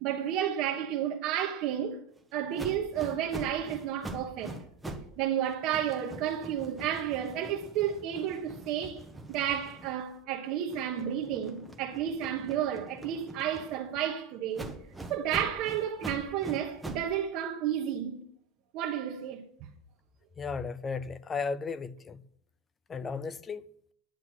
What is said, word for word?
But real gratitude, I think, uh, begins uh, when life is not perfect. When you are tired, confused, anxious, and is still able to say that uh, at least I'm breathing, at least I'm here, at least I survived today. So that kind of thankfulness doesn't come easy. What do you say? Yeah, definitely. I agree with you. And honestly,